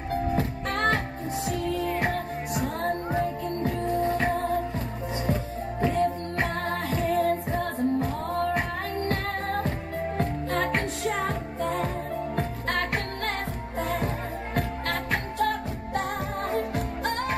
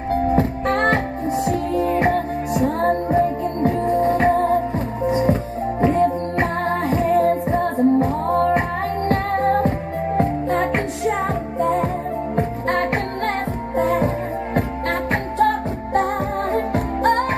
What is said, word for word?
(no speech)